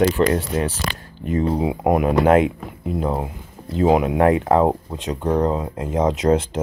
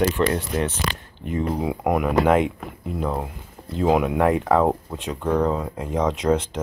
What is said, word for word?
say for instance, you on a night, you know, you on a night out with your girl and y'all dressed up.